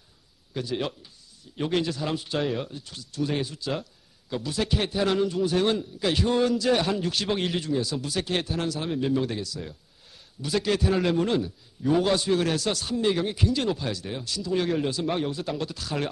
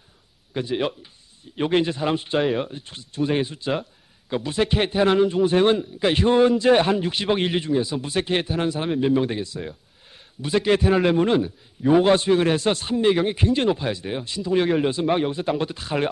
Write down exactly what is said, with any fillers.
그러니까 이제 요, 요게 이제 사람 숫자예요. 중생의 숫자. 그러니까 무색해 태어나는 중생은 그러니까 현재 한 육십억 인류 중에서 무색해 태어나는 사람이 몇 명 되겠어요. 무색해 태어나려면은 요가 수행을 해서 삼매경이 굉장히 높아야지 돼요. 신통력이 열려서 막 여기서 딴 것도 다